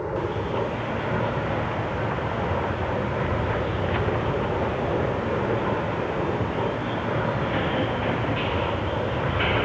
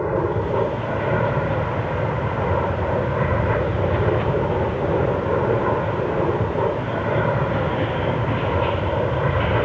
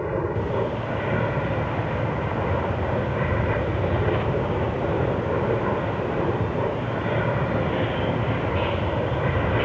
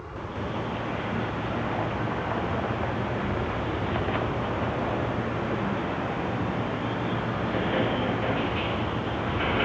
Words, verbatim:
(no speech)